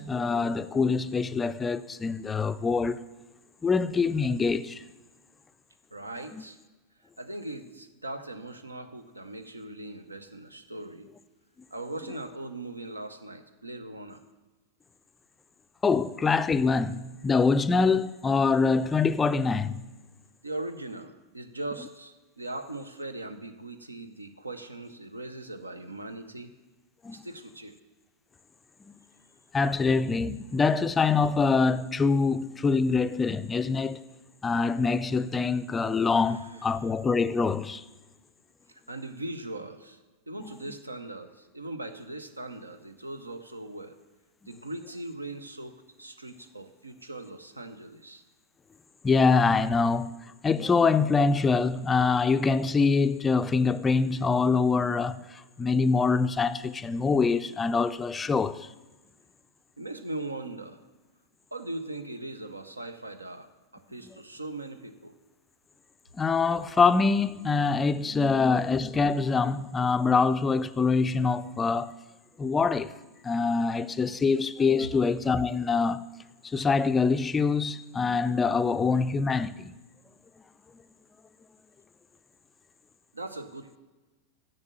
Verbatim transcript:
uh, the coolest special effects in the world wouldn't keep me engaged. right? I think it's that emotional hook that makes you really invest in the story. I was watching an old movie last night, Blade Runner. Oh, classic one. The original or uh, twenty forty-nine? The original is just the atmosphere, the ambiguity, the questions it raises about humanity. It sticks with you. Absolutely. That's a sign of a true, truly great film, isn't it? Uh, it makes you think uh, long after credit rolls. And the visuals, even today's standards, even by today's standards, it holds up so well. The gritty, rain soaked streets of future Los Angeles. Yeah, I know. It's so influential. Uh, you can see it uh, fingerprints all over uh, many modern science fiction movies and also shows. It makes me wonder, what do you think it is about sci fi that appeals to so many people? Uh, for me, uh, it's uh, escapism, uh, but also exploration of uh, what if. Uh, it's a safe space to examine uh, societal issues and uh, our own humanity. That's a good